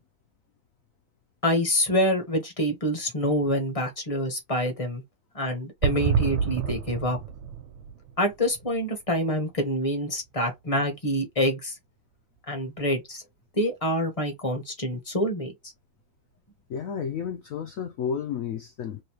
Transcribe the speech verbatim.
I swear vegetables know when bachelors buy them and immediately they give up. At this point of time, I'm convinced that Maggie, eggs, and breads, they are my constant soulmates. Yeah, I even chose a whole reason.